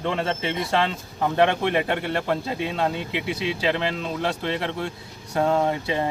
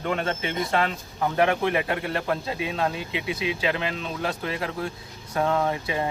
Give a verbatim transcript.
दोन हजार तेवीसान आमदाराकूय लेटर केल्ले पंचायतीन आनी के टी सी चेअरमॅन उल्हास तुयेकरकूय